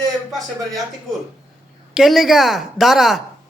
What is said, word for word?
পাশে বাড়ি আতিকুল কে লেগা দাঁড়া